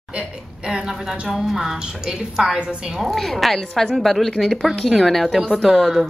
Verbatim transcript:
É, é, na verdade é um macho. Ele faz assim... Oh, ah, eles fazem barulho que nem de porquinho, uhum, né? O tempo todo.